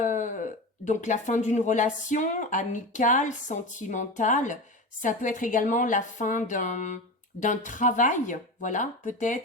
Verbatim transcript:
Euh, donc la fin d'une relation amicale, sentimentale, ça peut être également la fin d'un d'un travail, voilà, peut-être